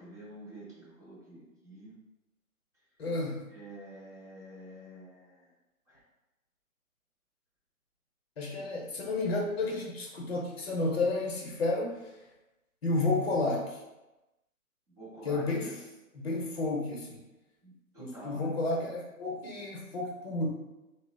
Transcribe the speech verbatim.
Quer ver? Vamos ver aqui que eu coloquei aqui. Ah, É... acho que é, se eu não me engano, tudo que a gente escutou aqui que você anotou era Encifero e o Volcolac, que é bem, Volcolac? bem folk, assim. Total, O né? Volcolac é folk, folk puro.